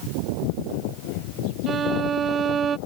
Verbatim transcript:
(no speech)